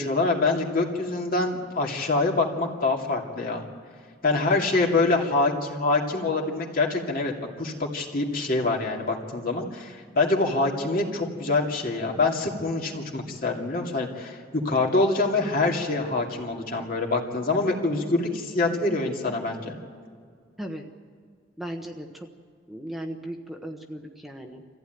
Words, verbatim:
Ve bence gökyüzünden aşağıya bakmak daha farklı ya. Yani her şeye böyle hakim, hakim olabilmek gerçekten, evet bak, kuş bakışı diye bir şey var yani baktığın zaman. Bence bu hakimiyet çok güzel bir şey ya. Ben sırf bunun için uçmak isterdim, biliyor musun? Hani yukarıda olacağım ve her şeye hakim olacağım böyle baktığın zaman ve özgürlük hissiyatı veriyor insana bence. Tabii. Bence de çok, yani büyük bir özgürlük yani.